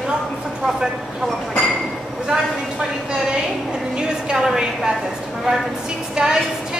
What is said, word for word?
Not-for-profit cooperative. It was opened in twenty thirteen and the newest gallery at Bathurst. We're open six days, ten